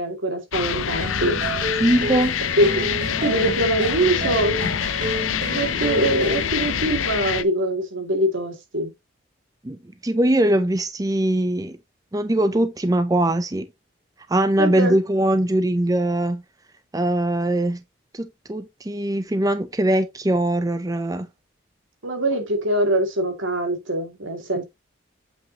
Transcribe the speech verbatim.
ancora spaventarci. Un po'. Quindi ne trovare non so, alcuni film dicono che sono belli tosti. Tipo io li ho visti, non dico tutti, ma quasi. Annabelle, The Conjuring, eh, eh, tu- tutti i film anche vecchi horror. Ma quelli più che horror sono cult, nel senso